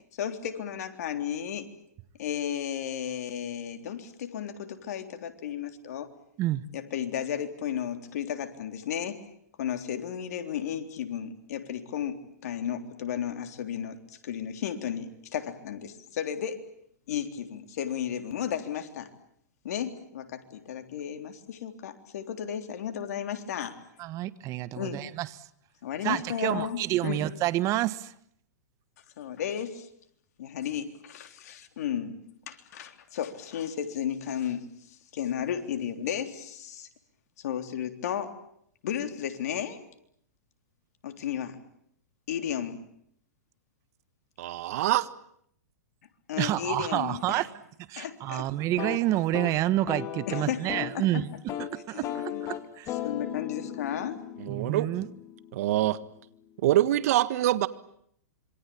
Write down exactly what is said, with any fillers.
そしてこの中に、えー、どうしてこんなこと書いたかと言いますと、うん、やっぱりダジャレっぽいのを作りたかったんですね。このセブンイレブンいい気分、やっぱり今回の言葉の遊びの作りのヒントにしたかったんです。それで、いい気分、セブンイレブンを出しました。ね、分かっていただけますでしょうか。そういうことです。ありがとうございました。はい、ありがとうございます。うん、終わりました。さあ、じゃあ今日もイディオムよっつあります。そうです。やはり、うん、そう、親切に関係のあるイディオムです。そうすると、ブルースですね。お次は、イディオム。ああ、うん、イディオム。あアメリカ人の俺がやんのかいって言ってますね。うん。そんな感じですか？ What are, uh, what are we talking about?